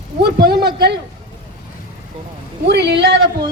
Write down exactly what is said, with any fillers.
ஊர் பொதுமக்கள் ஊரில் இல்லாத போது